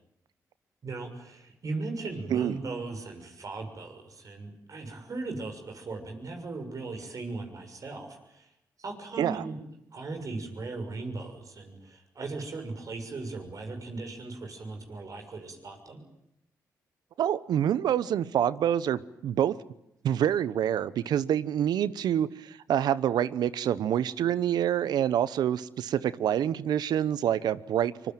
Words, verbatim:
Now, you mentioned moon Mm. bows and fog bows, and I've heard of those before, but never really seen one myself. How Yeah. common are these rare rainbows, and are there certain places or weather conditions where someone's more likely to spot them? Well, moonbows and fogbows are both very rare because they need to uh, have the right mix of moisture in the air and also specific lighting conditions like a bright full